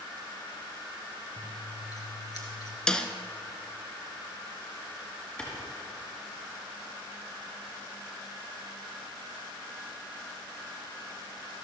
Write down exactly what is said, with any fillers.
(no speech)